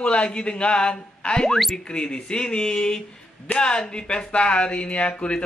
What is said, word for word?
Lagi dengan Idul Fitri di sini, dan di pesta hari ini aku ditemani